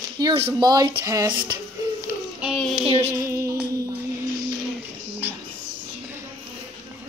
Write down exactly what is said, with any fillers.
Here's my test. A. Here's